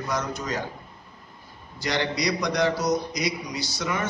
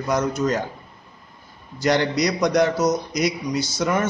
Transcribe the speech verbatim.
ફેરફારો જોયા। જ્યારે બે પદાર્થો એક મિશ્રણ